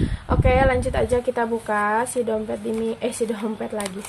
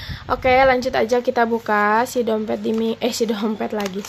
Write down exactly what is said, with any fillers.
Oke, lanjut aja kita buka si dompet di eh si dompet lagi